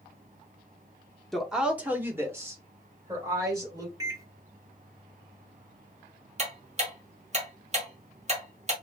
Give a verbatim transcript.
So I'll tell you this. Her eyes look...